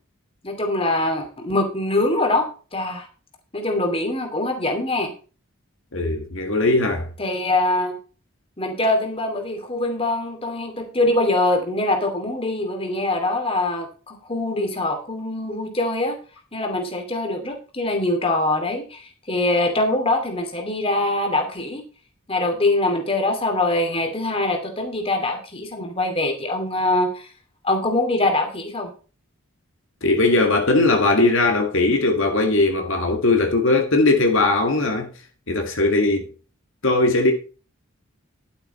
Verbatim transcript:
Nói chung là mực nướng rồi đó. Trời, nói chung đồ biển cũng hấp dẫn nha. Ừ, nghe có lý ha. Thì uh, mình chơi Vinpearl bởi vì khu Vinpearl tôi tôi chưa đi bao giờ nên là tôi cũng muốn đi, bởi vì nghe ở đó là khu resort, khu vui chơi á, nên là mình sẽ chơi được rất là nhiều trò đấy. Thì trong lúc đó thì mình sẽ đi ra đảo khỉ. Ngày đầu tiên là mình chơi đó, xong rồi ngày thứ hai là tôi tính đi ra đảo khỉ xong mình quay về. Thì ông uh, ông có muốn đi ra đảo khỉ không? Thì bây giờ bà tính là bà đi ra đảo khỉ rồi bà quay về mà bà hỏi tôi là tôi có tính đi theo bà không rồi, thì thật sự thì tôi sẽ đi